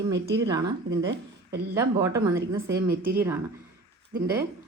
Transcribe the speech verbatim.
മെറ്റീരിയലാണ് ഇതിൻ്റെ എല്ലാം ബോട്ടം വന്നിരിക്കുന്ന സെയിം മെറ്റീരിയലാണ്. ഇതിൻ്റെ